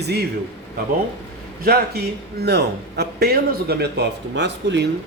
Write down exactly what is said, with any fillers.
visível, tá bom? Já aqui, não, apenas o gametófito masculino